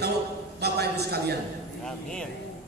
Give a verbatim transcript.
Kalau Bapak Ibu sekalian, amin.